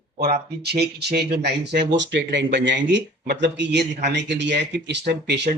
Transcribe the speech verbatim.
और आपकी छह की छह जो लाइन्स है वो स्ट्रेट लाइन बन जाएंगी। मतलब कि ये दिखाने के लिए है कि किस टाइम पेशेंट